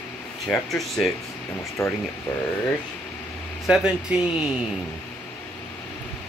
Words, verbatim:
chapter six, and we're starting at verse seventeen.